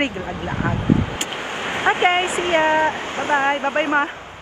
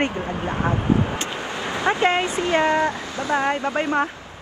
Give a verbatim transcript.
Glaag-laag. Okay, see ya. Bye-bye. Bye-bye, ma.